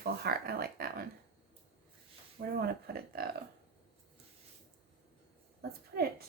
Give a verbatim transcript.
Full heart. I like that one. Where do I want to put it though? Let's put it